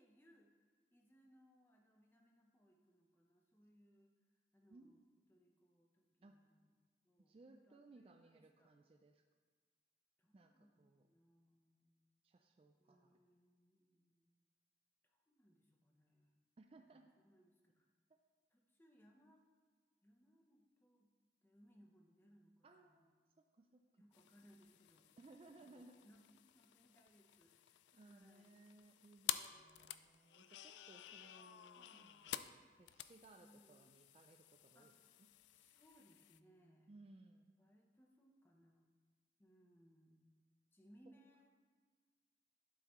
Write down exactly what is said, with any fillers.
いう伊豆のあの南の方行くのかな、そういうあのうん。本当にこう時あ、をずーっと海が見える感じですか？どなんかうなのかこう、な。車窓うーから。ん、どうなんでしょうかね。よくわかんないんですけど、途中山、山を通って海の方に出るのかあしら。あ、そっかそっか。よくわかんないんですけど、の乗ってみたいです。はい。ねえ、いいですよね。なんか結構その、歴史があるところに行かれることが多いですね。そうですうね。ん。割とそうかな。うん。地味め